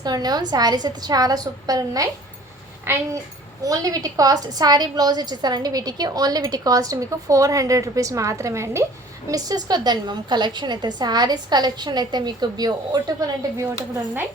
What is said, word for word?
ఉండేవాం. శారీస్ అయితే చాలా సూపర్ ఉన్నాయి. అండ్ ఓన్లీ వీటి కాస్ట్ శారీ బ్లౌజ్ ఇచ్చేస్తారండి. వీటికి ఓన్లీ వీటి కాస్ట్ మీకు ఫోర్ హండ్రెడ్ రూపీస్ మాత్రమే అండి. మిస్ చేసుకోవద్దండి మ్యామ్. కలెక్షన్ అయితే శారీస్ కలెక్షన్ అయితే మీకు బ్యూటిఫుల్ అంటే బ్యూటిఫుల్ ఉన్నాయి.